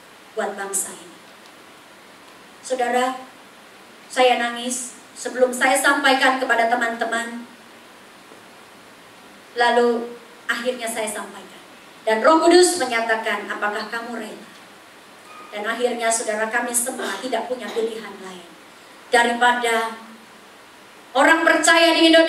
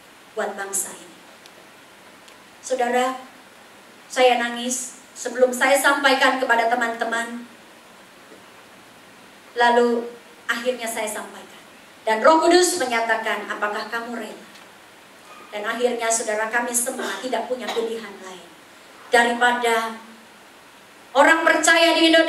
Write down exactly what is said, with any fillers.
buat bangsa ini. Saudara, saya nangis sebelum saya sampaikan kepada teman-teman. Lalu akhirnya saya sampaikan. Dan Roh Kudus menyatakan, apakah kamu rela? Dan akhirnya saudara, kami semua tidak punya pilihan lain daripada orang percaya di Indonesia